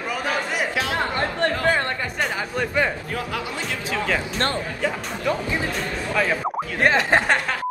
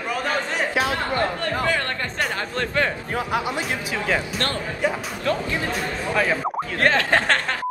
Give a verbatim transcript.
Bro, that was it. Count, yeah, bro. I play no. fair. Like I said, I play fair. You know, I I'm gonna give it to you again. No. Yeah. Don't give it to me. Oh, yeah. F you then. Yeah.